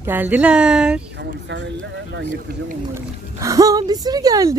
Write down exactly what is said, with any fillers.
Geldiler. Tamam sen elleme, ben getireceğim onları. Bir sürü geldi.